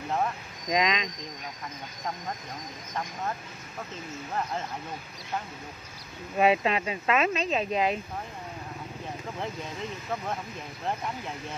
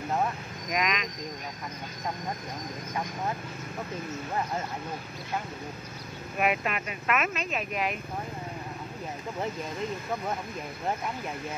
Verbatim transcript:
đó. Dạ. Chiều lọc hành lọc xong hết, dọn dẹp xong hết. Có khi nhiều quá ở lại luôn, tới sáng về luôn. Rồi tối mấy giờ về? Tối ổng về, có bữa về, có bữa không về, bữa tám giờ về.